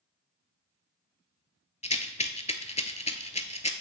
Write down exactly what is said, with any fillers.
(no speech)